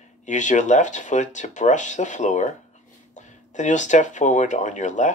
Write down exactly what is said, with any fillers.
Use your left foot to brush the floor. Then you'll step forward on your left